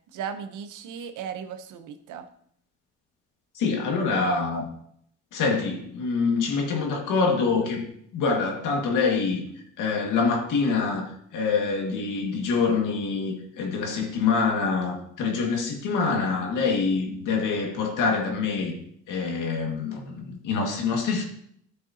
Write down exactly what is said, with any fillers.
Già mi dici e arrivo subito. Sì, allora, senti, mh, ci mettiamo d'accordo che, guarda, tanto lei eh, la mattina eh, di, di giorni eh, della settimana, tre giorni a settimana, lei deve portare da me ehm, i nostri, i nostri